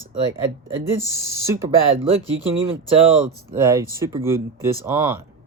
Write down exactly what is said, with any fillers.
like I, I did super bad. Look, you can even tell I super glued this on.